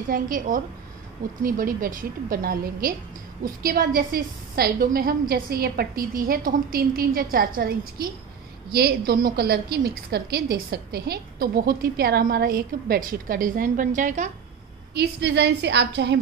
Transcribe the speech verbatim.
जाएंगे और उतनी बड़ी बेडशीट बना लेंगे। उसके बाद जैसे साइडों में हम जैसे ये पट्टी दी है तो हम तीन तीन या चार चार इंच की ये दोनों कलर की मिक्स करके दे सकते हैं। तो बहुत ही प्यारा हमारा एक बेडशीट का डिज़ाइन बन जाएगा। इस डिज़ाइन से आप चाहें